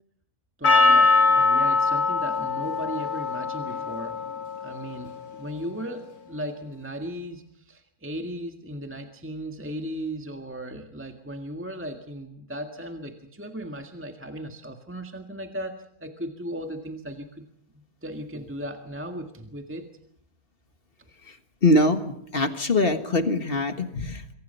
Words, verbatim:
But, but yeah, it's something that nobody ever imagined before. I mean, when you were like in the nineties, eighties, in the nineteens, eighties, or like when you were like in that time, like did you ever imagine like having a cell phone or something like that that could do all the things that you could that you can do that now with with it? No, actually, I couldn't had.